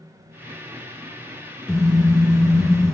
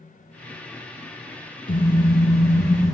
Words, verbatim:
(no speech)